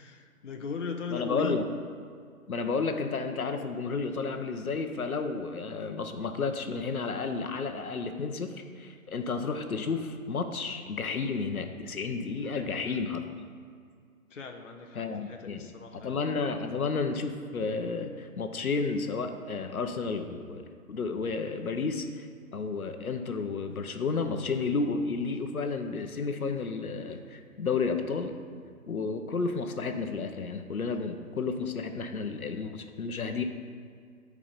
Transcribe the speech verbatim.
ده الجمهور الايطالي ما انا ده بقول لك مجنون. ما انا بقول لك انت انت عارف الجمهور الايطالي عامل ازاي. فلو آه، بص- ما طلعتش من هنا على الاقل على الاقل اتنين صفر، انت هتروح تشوف ماتش جحيم هناك، تسعين دقيقة جحيم حرفيا. فعلا عندك ف- حق في الحته دي يعني الصراحه يعني. اتمنى اتمنى نشوف آه، ماتشين، سواء آه، ارسنال و- وباريس، او آه، انتر وبرشلونة، ماتشين يليقوا يليقوا فعلا بسيمي فاينل آه، دوري ابطال. وكله في مصلحتنا في الاخر، يعني كلنا بن... كله في مصلحتنا احنا المشاهدين.